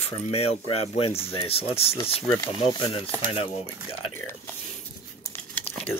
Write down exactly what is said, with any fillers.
for Mail Grab Wednesday. So let's let's rip them open and find out what we got here. Because